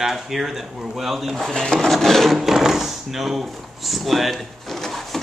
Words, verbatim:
Out here that we're welding today is a snow sled